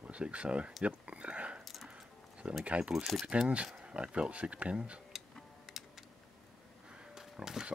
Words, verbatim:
I think so, yep. Certainly capable of six pins, I felt six pins. Wrong side.